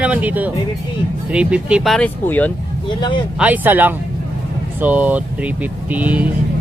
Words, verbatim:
Naman dito three fifty pares po yun. Yan lang yun. Ah, isa lang. So three fifty